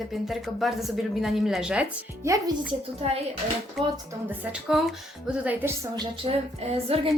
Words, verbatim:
Pięterko bardzo sobie lubi na nim leżeć. Jak widzicie tutaj pod tą deseczką, bo tutaj też są rzeczy zorganizowane.